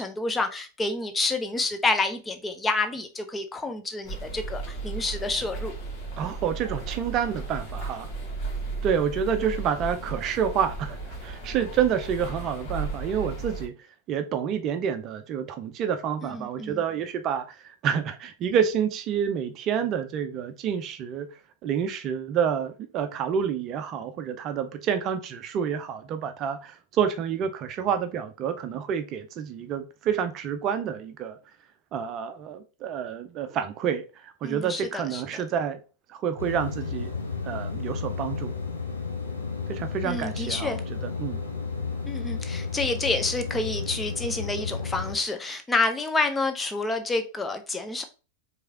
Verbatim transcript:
程度上给你吃零食带来一点点压力，就可以控制你的这个零食的摄入。哦，这种清单的办法哈，对，我觉得就是把它可视化，是真的是一个很好的办法。因为我自己也懂一点点的这个统计的方法吧，嗯、我觉得也许把一个星期每天的这个进食零食的呃卡路里也好，或者它的不健康指数也好，都把它做成一个可视化的表格，可能会给自己一个非常直观的一个呃呃呃反馈。我觉得这可能是在会会让自己呃有所帮助。非常非常感谢啊，嗯、我觉得嗯。嗯嗯，这也这也是可以去进行的一种方式。那另外呢，除了这个减少